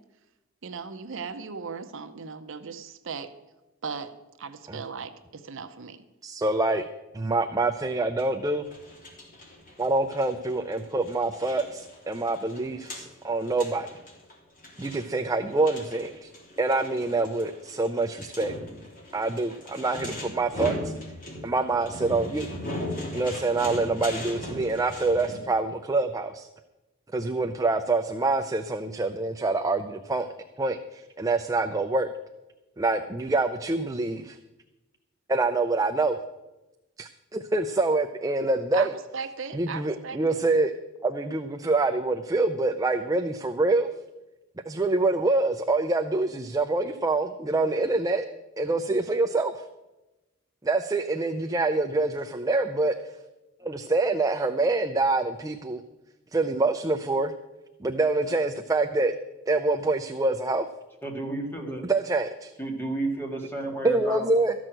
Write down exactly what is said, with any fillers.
You know, you have yours. Um, you know, no disrespect, but I just feel like it's a no for me. So like my my thing I don't do, I don't come through and put my thoughts and my beliefs on nobody. You can think how you want to think, and I mean that with so much respect. I do. I'm not here to put my thoughts and my mindset on you. You know what I'm saying? I don't let nobody do it to me, and I feel that's the problem with Clubhouse, because we wouldn't put our thoughts and mindsets on each other and try to argue the point, and that's not gonna work. Now you got what you believe, and I know what I know. So at the end of the I day, respect it. you I can, respect you know what I'm it. saying? I mean, people can feel how they want to feel, but like really for real, that's really what it was. All you gotta do is just jump on your phone, get on the internet, and go see it for yourself. That's it, and then you can have your judgment from there. But understand that her man died, and people feel emotional for her, but that don't change the fact that at one point she was a hoe. So do we feel But the that changed. do, do we feel the same way You know what I'm about saying?